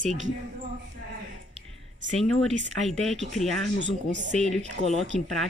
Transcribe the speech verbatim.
seguir. Senhores, a ideia é que criarmos um conselho que coloque em prática